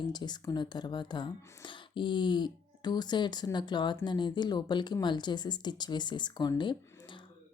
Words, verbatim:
చేసుకున్న తర్వాత ఈ టూ సైడ్స్ ఉన్న క్లాత్ని అనేది లోపలికి మలిచేసి స్టిచ్ వేసేసుకోండి.